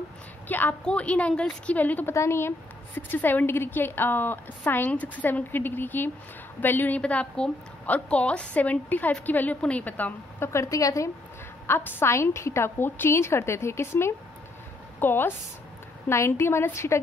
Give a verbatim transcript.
कि आपको इन एंगल्स की वैल्यू तो पता नहीं है, सिक्सटी सेवन डिग्री की साइन सिक्सटी सेवन डिग्री की वैल्यू नहीं पता आपको, और कॉस सेवेंटी फाइव की वैल्यू आपको नहीं पता। तो आप करते क्या थे, आप साइन थीटा को चेंज करते थे किस में, कॉस नाइन्टी माइनस थीटा